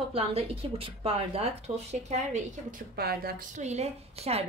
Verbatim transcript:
Toplamda iki buçuk bardak toz şeker ve iki buçuk bardak su ile şerbet